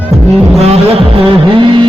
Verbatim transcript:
(no speech)